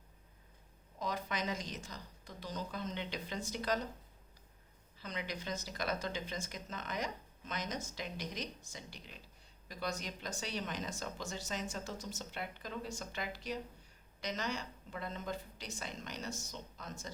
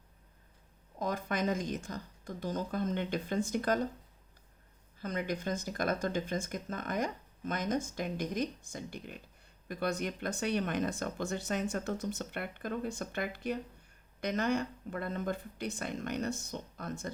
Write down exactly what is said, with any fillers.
और फाइनल ये था। तो दोनों का हमने डिफरेंस निकाला, हमने डिफरेंस निकाला तो डिफरेंस कितना आया, minus ten degree centigrade. Because ये प्लस है ये माइनस है, अपोजिट साइन से तो तुम सब्ट्रैक्ट करोगे, सब्ट्रैक्ट किया टेन आया, बड़ा number fifty, sign minus, so answer